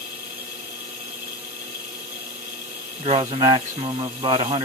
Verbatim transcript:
Draws a maximum of about one hundred